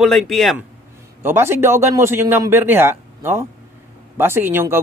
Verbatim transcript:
nine P M So, basig daogan mo sa inyong number niha, no? Basig inyong